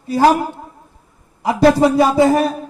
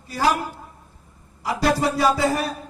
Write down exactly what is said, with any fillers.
कि हम अध्यक्ष बन जाते हैं